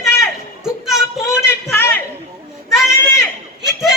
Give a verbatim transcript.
국가 보훈의 탈 나라를 이태